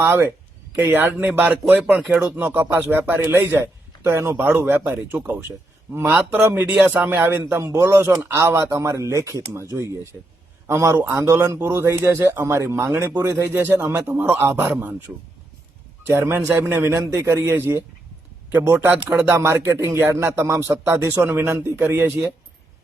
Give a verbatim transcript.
આવે કે યાર્ડની બહાર કોઈ પણ ખેડૂતનો કપાસ વેપારી લઈ જાય તો એનું ભાડું વેપારી ચૂકવશે. માત્ર મીડિયા સામે આવીને તમે બોલો છો ને આ વાત અમારે લેખિતમાં જોઈએ છે. અમારું આંદોલન પૂરું થઈ જશે, અમારી માંગણી પૂરી થઈ જશે અને અમે તમારો આભાર માનશું. ચેરમેન સાહેબને વિનંતી કરીએ છીએ કે બોટાદ કડદા માર્કેટિંગ યાર્ડના તમામ સત્તાધીશોને વિનંતી કરીએ છીએ